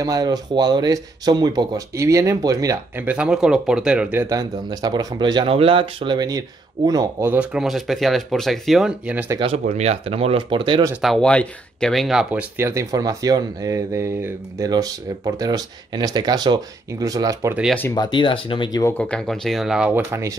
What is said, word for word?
tema de los jugadores son muy pocos. Y vienen, pues mira, empezamos con los porteros directamente, donde está, por ejemplo, Jan Oblak. Suele venir uno o dos cromos especiales por sección, y en este caso, pues mirad, tenemos los porteros. Está guay que venga pues cierta información eh, de, de los eh, porteros, en este caso, incluso las porterías imbatidas, si no me equivoco, que han conseguido en la UEFA Nations